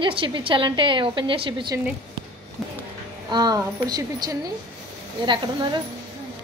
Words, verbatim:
చేసి చూపించాలంటే ఓపెన్ చేసి చూపించండి. అప్పుడు చూపించండి. మీరు ఎక్కడ ఉన్నారు?